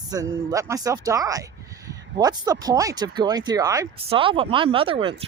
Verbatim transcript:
and let myself die. What's the point of going through? I saw what my mother went through.